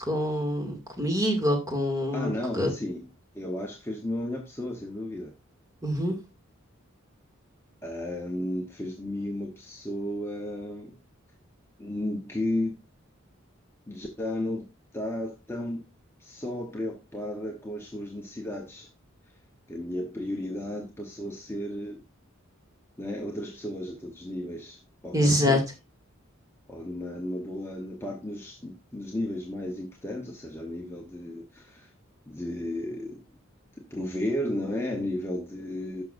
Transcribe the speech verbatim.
com, comigo ou Ah, com... não, com- assim, eu acho que fez de mim uma melhor pessoa, sem dúvida. Uhum, Ahm, fez de mim uma pessoa hum, que já não está tão só preocupada com as suas necessidades. Que a minha prioridade passou a ser, né, outras pessoas a todos os níveis, ou quase, exato. ou numa, numa boa, na parte nos, nos níveis mais importantes, ou seja, a nível de, de, de prover, não é? A nível de